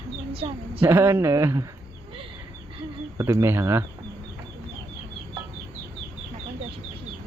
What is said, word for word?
nữa có từ mẹ hả